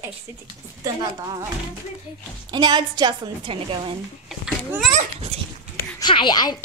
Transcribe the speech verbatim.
Exit. Dun, dun, dun. And now it's Jocelyn's turn to go in. Hi, I'm